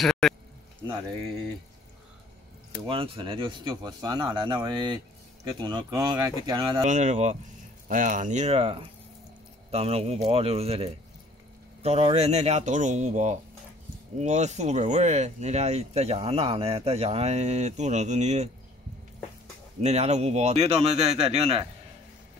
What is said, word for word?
那这这我们村里就就说酸辣了，那回给东城梗，俺给电视上的是不？哎呀，你这咱们五保六十岁的，找找人，那俩都是五保。我四五辈位，那俩再加上那呢，再加上独生子女，那俩的五保，对他们在在领着。